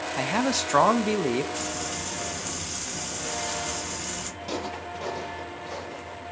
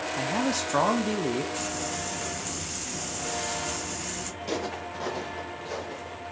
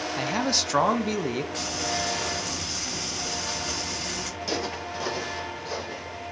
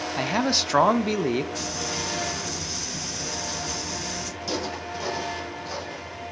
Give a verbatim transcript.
I have a strong belief